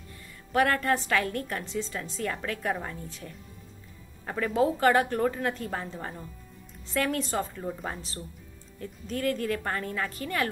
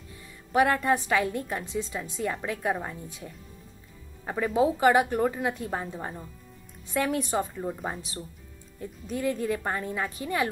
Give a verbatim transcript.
Paratha સ્ટાઇલની consistency આપણે કરવાની છે. આપણે બહુ કડક લોટ નથી બાંધવાનો, સેમી સોફ્ટ લોટ બાંધશું. ધીરે ધીરે પાણી નાખીને આ